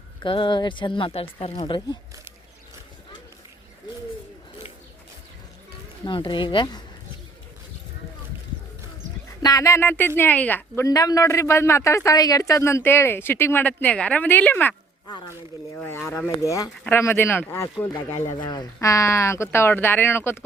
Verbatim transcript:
ಕರ್ ಚಂದ ಮಾತಾಡಿಸ್ತಾರೆ ನೋಡ್ರಿ. ನೋಡ್ರಿ ಈಗ ನಾನೇ ಅನ್ನತ್ತಿದ್ನೆ ಈಗ ಗುಂಡಮ್ಮ ನೋಡ್ರಿ ಬಂದು ಮಾತಾಡ್ತಾಳೆ ಈಗ ಎರಡು ಚಂದ ಅಂತೇಳಿ ಶೂಟಿಂಗ್ ಮಾಡತ್ನ್ಯಾಗ. ಆರಾಮದಿ ಇಲ್ಲಮ್ಮ? ಆರಾಮದಿ ನೋಡ್ರಿ. ಹಾಂ ಕೂತ ಹೊಡ್ದಾರಿ ನೋಡ್ಕೊತ